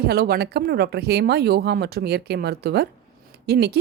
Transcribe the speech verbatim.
Hello வணக்கம். நான் doctor Hema, yoga மற்றும் இயற்கை மருத்துவர். இன்றைக்கி